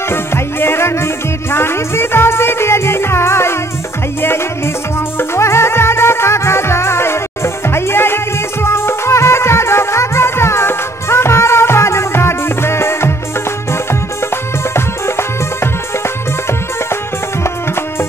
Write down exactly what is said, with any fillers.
अये रंगी जिठानी सीधा सीधी जिनाई अये इकली स्वाऊ वह जादो काका जाए अये इकली स्वाऊ वह जादो काका जा हमारा बालम गाड़ी पे